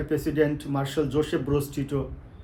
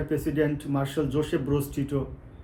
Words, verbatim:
President Marshal Joseph Broz Tito